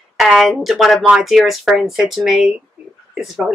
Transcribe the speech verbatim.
And one of my dearest friends said to me, this is probably